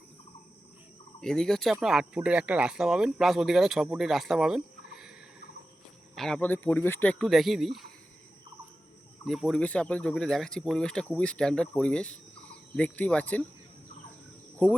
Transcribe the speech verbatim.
এদিকে হচ্ছে আপনার আট ফুটের একটা রাস্তা পাবেন, প্লাস ওদিকে ছ ফুটের রাস্তা পাবেন। আর আপনাদের পরিবেশটা একটু দেখিয়ে দিই, যে পরিবেশে আপনাদের জমিটা দেখাচ্ছি, পরিবেশটা খুবই স্ট্যান্ডার্ড পরিবেশ, দেখতেই পাচ্ছেন। খুবই